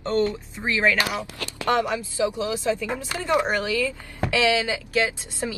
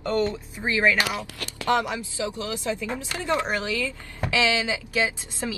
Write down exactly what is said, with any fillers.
oh three right now. Um, I'm so close, so I think I'm just gonna go early and get some